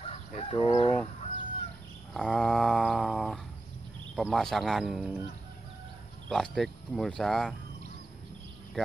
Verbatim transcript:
itu uh, pemasangan plastik mulsa